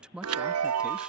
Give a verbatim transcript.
Too much affectation.